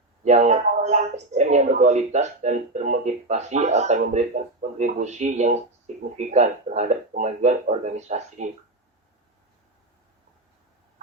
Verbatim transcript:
yang S D M yang berkualitas dan termotivasi akan memberikan kontribusi yang signifikan terhadap kemajuan organisasi.